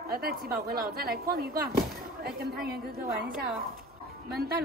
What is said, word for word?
呃，带奇宝回老再来逛一逛，来跟汤圆哥哥玩一下哦。我们带